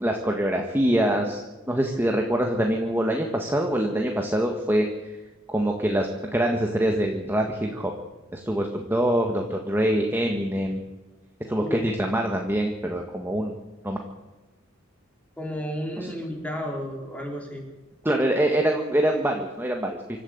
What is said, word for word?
las coreografías. No sé si te recuerdas, también hubo el año pasado o el año pasado fue como que las grandes estrellas del rap y hip hop. Estuvo Snoop Dogg, doctor Dre, Eminem, estuvo Kendrick Lamar también, pero como un no más. Como un invitado o algo así. Claro, eran, eran varios, no eran varios.